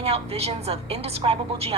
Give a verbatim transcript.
out visions of indescribable geometry.